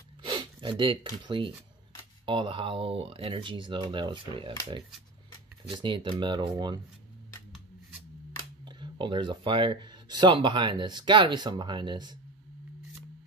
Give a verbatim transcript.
I did complete all the hollow energies though. That was pretty epic. I just needed the metal one. Oh, there's a fire. Something behind this. Gotta be something behind this.